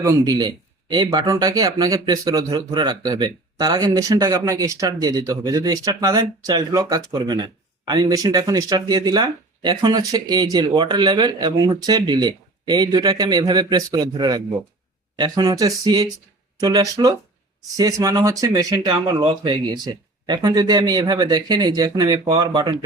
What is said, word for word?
এবং ডিলে এই বাটনটাকে আপনাকে প্রেস করে ধরে রাখতে হবে। তার আগে মেশিনটাকে আপনাকে স্টার্ট দিয়ে দিতে হবে। যদি স্টার্ট না দেন চাইল্ড লক কাজ করবে না। আমি মেশিনটা এখন স্টার্ট দিয়ে দিলাম। এখন হচ্ছে এই যে ওয়াটার লেভেল এবং হচ্ছে ডিলে এই দুটাকে আমি এভাবে প্রেস করে ধরে রাখবো। এখন হচ্ছে সিএইচ চলে আসলো। সিএইচ মানে হচ্ছে মেশিনটা আমার লক হয়ে গিয়েছে। এখন যদি আমি এভাবে দেখেন এই যে এখন আমি পাওয়ার বাটন